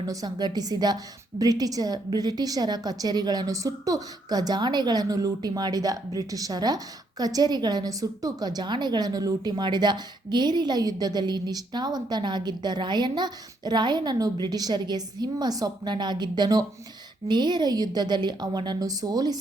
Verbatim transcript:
ಸಂಘಟಿಸಿದ. British ಬ್ರಿಟಿಷರ ಕಚೇರಿಗಳನ್ನು ಸುಟ್ಟು ಖಜಾನೆಗಳನ್ನು ಲೂಟಿ ಮಾಡಿದ ಬ್ರಿಟಿಷರ ಕಚೇರಿಗಳನ್ನು ಸುಟ್ಟು ಖಜಾನೆಗಳನ್ನು ಲೂಟಿ ಮಾಡಿದ. ಗೇರಿಲಾ ಯುದ್ಧದಲ್ಲಿ ನಿಷ್ಠಾವಂತನಾಗಿದ್ದ ರಾಯಣ್ಣ ರಾಯಣ್ಣನು ಬ್ರಿಟಿಷರಿಗೆ ಸಿಂಹ ಸ್ವಪ್ನನಾಗಿದ್ದನು. ನೇರ ಯುದ್ಧದಲ್ಲಿ ಅವನನ್ನು ಸೋಲಿಸ